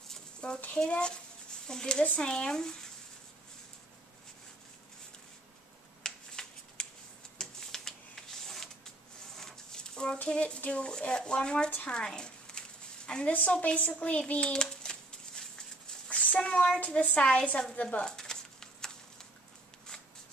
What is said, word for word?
rotate it, and do the same. Rotate it, do it one more time. And this will basically be similar to the size of the book.